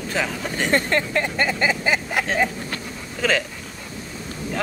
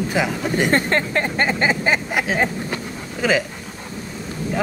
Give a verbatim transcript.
Look at it. Yeah. Look at it.